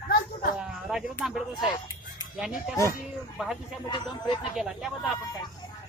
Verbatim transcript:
राजाभाऊ आंबेडकर साहेब यांनी त्यासाठी बाहेर देशामध्ये जाऊन प्रयत्न केला, त्याबद्दल आपण काय?